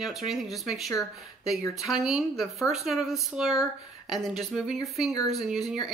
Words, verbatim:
notes or anything, just make sure that you're tonguing the first note of the slur and then just moving your fingers and using your